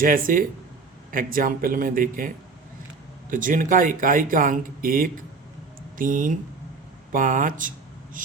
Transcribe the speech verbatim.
जैसे एग्जाम्पल में देखें तो जिनका इकाई का अंक एक, तीन, पाँच,